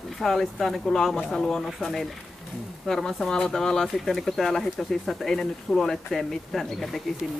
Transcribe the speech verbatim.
saalistaa niin kuin laumassa luonnossa, niin varmaan samalla tavalla sitten niin kuin täällä tosissaan, että ei ne nyt sulolle tee mitään eikä tekisi